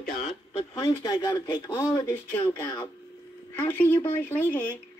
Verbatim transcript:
Doc, but first I gotta take all of this junk out. I'll see you boys later.